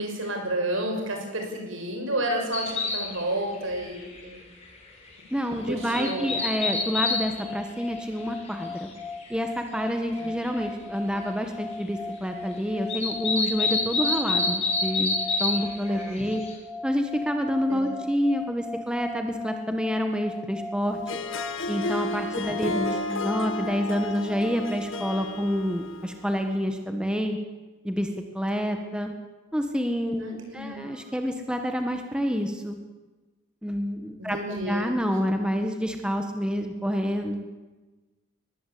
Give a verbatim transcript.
esse ladrão, ficasse perseguindo, ou era só, tipo, dar volta e Não, de bike, curtir o eh, do lado dessa pracinha tinha uma quadra. E essa quadra a gente geralmente andava bastante de bicicleta ali. Eu tenho o joelho todo ralado de tombo que eu levei. Então a gente ficava dando voltinha com a bicicleta. A bicicleta também era um meio de transporte. Então, a partir dali dos nove, dez anos, eu já ia para a escola com as coleguinhas também, de bicicleta. Então, assim, Ah, que é, legal. acho que a bicicleta era mais para isso. Hum, para pegar, Entendi. não, era mais descalço mesmo, correndo.